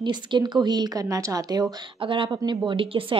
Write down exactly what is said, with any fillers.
अपनी स्किन को हील करना चाहते हो, अगर आप अपने बॉडी के